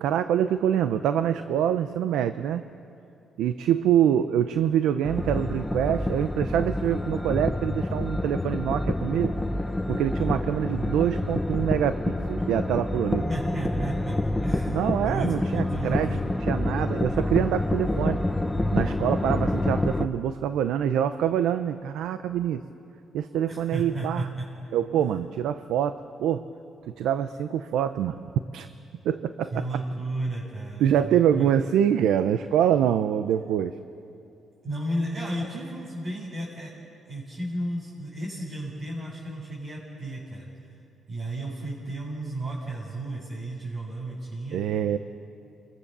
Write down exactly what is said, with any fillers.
Caraca, olha o que que eu lembro. Eu tava na escola, ensino médio, né? E tipo, eu tinha um videogame que era um Dreamcast. Eu emprestava esse videogame pro meu colega pra ele deixar um telefone Nokia comigo, porque ele tinha uma câmera de dois ponto um megapixels e a tela colorida. Não, é, não tinha crédito, não tinha nada. Eu só queria andar com o telefone. Na escola, parava assim, tirava o telefone do bolso, ficava olhando. Aí geral ficava olhando, né? Caraca, Vinícius, esse telefone aí, pá. Eu, pô, mano, tira foto. Pô, tu tirava cinco fotos, mano. Que loucura, cara. Tu já teve algum assim, cara? Na escola não? Ou depois? Não me lembro. Eu tive uns bem. Eu, eu tive uns. Esse de antena eu acho que eu não cheguei a ter, cara. E aí eu fui ter uns Nokia azul, esse aí, tijolão eu tinha. É.